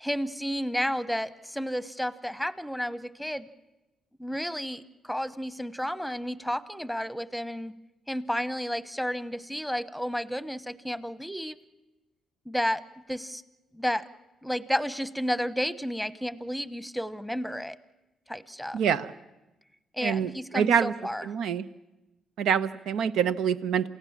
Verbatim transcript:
him seeing now that some of the stuff that happened when I was a kid really caused me some trauma, and me talking about it with him and him finally like starting to see like, oh my goodness, I can't believe that this, that like, that was just another day to me. I can't believe you still remember it type stuff. Yeah. And, and he's come my dad so was far. The same way. My dad was the same way. Didn't believe in mental